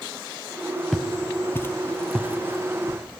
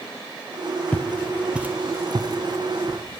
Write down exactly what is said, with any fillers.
(no speech)